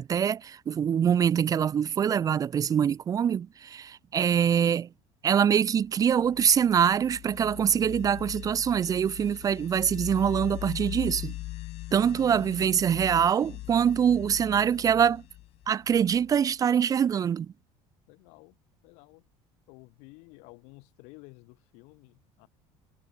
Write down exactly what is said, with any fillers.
até o, o momento em que ela foi levada para esse manicômio, é, ela meio que cria outros cenários para que ela consiga lidar com as situações. E aí o filme vai, vai se desenrolando a partir disso. Tanto a vivência real quanto o cenário que ela acredita estar enxergando. Legal, legal. Eu vi alguns trailers do filme.